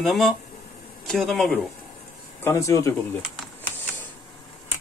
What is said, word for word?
生キハダマグロ加熱用ということで